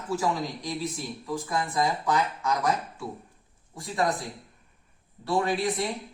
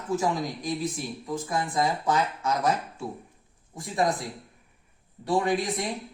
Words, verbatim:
पूछा उन्होंने A B C, तो उसका आंसर है पाई आर बाय टू। उसी तरह से दो रेडियस है